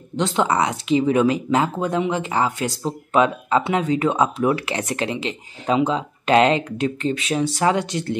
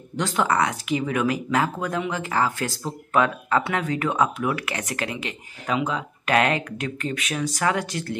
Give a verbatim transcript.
दोस्तों आज की वीडियो में मैं आपको बताऊंगा कि आप फेसबुक पर अपना वीडियो अपलोड कैसे करेंगे। बताऊंगा टैग, डिस्क्रिप्शन सारा चीज